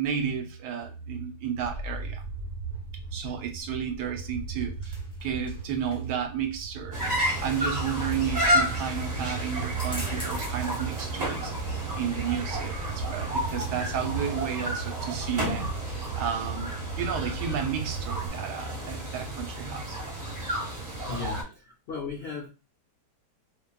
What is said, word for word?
native uh, in, in that area. So it's really interesting to get to know that mixture. I'm just wondering if you kind of have in your country those kind of mixtures in the music as well, because that's a good way also to see it. Um, you know, the human mixture that uh, that, that country has. Yeah. Well, we have